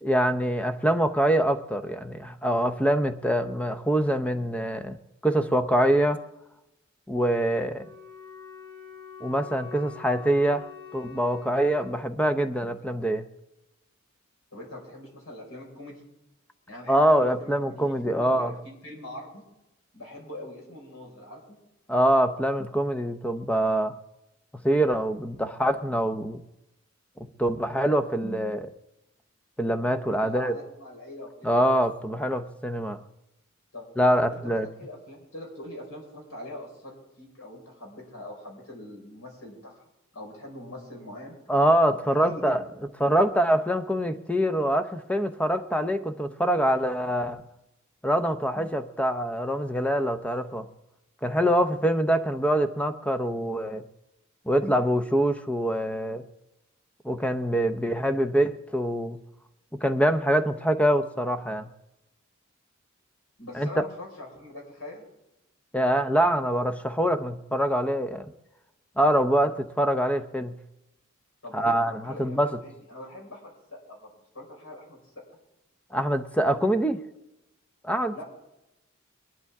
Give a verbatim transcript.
يعني افلام واقعيه اكتر يعني، او افلام مت- مأخوذه من آه، قصص واقعيه، و... ومثلا قصص حياتيه تبقى واقعيه، بحبها جدا الافلام دي. طب انت ما بتحبش مثلا الافلام الكوميدي؟ يعني انا بحب اه قوي الافلام الافلام الكوميدي. الكوميدي، في اه. في فيلم عربي بحبه قوي اسمه الناظر، عارفه؟ اه افلام الكوميدي دي بتبقى قصيره وبتضحكنا، و... وبتبقى حلوه في ال... في اللمات في والاعداد. القعدات مع العيله وكده. اه بتبقى حلوه في السينما. طب لا طب انت مثلا الافلام. ايه افلام تقدر تقول لي افلام اتفرجت عليها اثرت فيك او انت حبيتها او حبيت الممثل بتاعها او بتحب ممثل معين اه في اتفرجت اي فيلم؟ اتفرجت على افلام كوميدي كتير، واخر فيلم اتفرجت عليه كنت بتفرج على رضا متوحشة بتاع رامز جلال لو تعرفه. كان حلو قوي في الفيلم ده، كان بيقعد يتنكر و... ويطلع بوشوش، و... وكان بي- بيحب بيت، و... وكان بيعمل حاجات مضحكة قوي الصراحة يعني. بس انا ما انت اتفرجتش على الفيلم ده، تخيل. يا لا انا برشحهولك انك تتفرج عليه يعني، اقرب وقت تتفرج عليه الفيلم. طب ه- جيت اتفرجت على فيلم احمد هتتبسط. حلمي، انا بحب احمد السقا برضه، اتفرجت على حاجه لاحمد السقا؟ احمد السقا كوميدي؟ احمد لا.